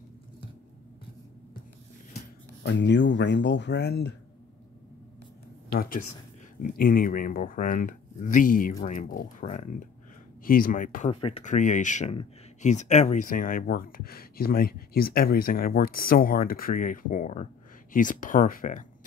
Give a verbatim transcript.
A new rainbow friend? Not just any rainbow friend. The rainbow friend. He's my perfect creation. He's everything I worked. He's my, he's everything I worked so hard to create for. He's perfect.